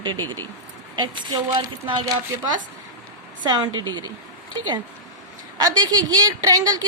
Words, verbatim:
Degree, x Q R कितना आ गया आपके पास सेवेंटी डिग्री। ठीक है, अब देखिए ये ट्रायंगल की